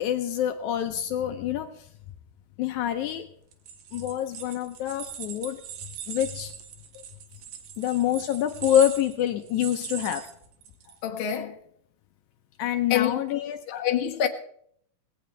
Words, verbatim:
is also, you know, nihari was one of the food which the most of the poor people used to have. Okay. And Any nowadays, any specific?